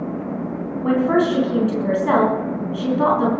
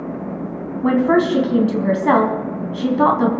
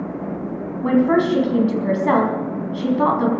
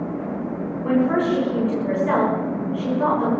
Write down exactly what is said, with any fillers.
When first she came to herself, she thought the